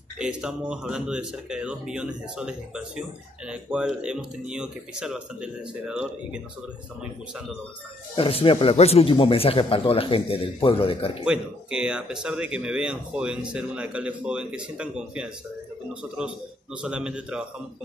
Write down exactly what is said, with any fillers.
Estamos hablando de cerca de dos millones de soles de inversión, en el cual hemos tenido que pisar bastante el acelerador y que nosotros estamos impulsándolo bastante. Resumida, ¿cuál es el último mensaje para toda la gente del pueblo de Carquín? Bueno, que a pesar de que me vean joven, ser un alcalde joven, que sientan confianza. Nosotros no solamente trabajamos con